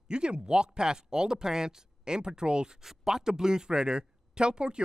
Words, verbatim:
You can walk past all the plants and patrols, spot the bloom spreader, teleport your